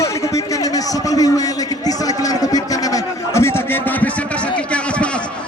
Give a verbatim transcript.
को बीट करने में सफल भी हुए हैं, लेकिन तीसरा खिलाड़ी को बीट करने में अभी तक गेंद सेंटर सर्किल के आसपास